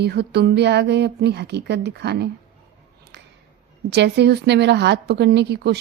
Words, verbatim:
हो तुम भी आ गए अपनी हकीकत दिखाने। जैसे ही उसने मेरा हाथ पकड़ने की कोशिश